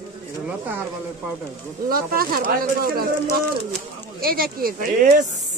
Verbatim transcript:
লতা হারবালের powder লতা হারবালের powder এইটা কি